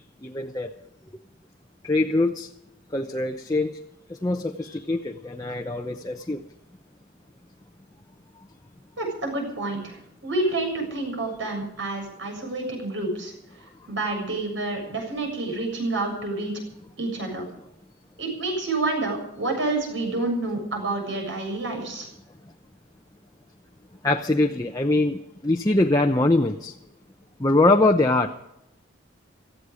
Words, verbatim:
Even then, trade routes, cultural exchange is more sophisticated than I had always assumed. That's a good point. We tend to think of them as isolated groups, but they were definitely reaching out to reach each other. It makes you wonder what else we don't know about their daily lives. Absolutely. I mean, we see the grand monuments, but what about the art?